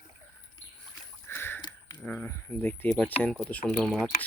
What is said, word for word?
দেখতেই পাচ্ছেন কত সুন্দর মাছ।